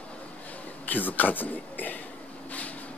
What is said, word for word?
気づかずに。